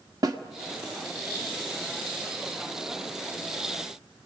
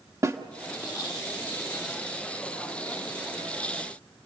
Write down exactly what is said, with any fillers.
(no speech)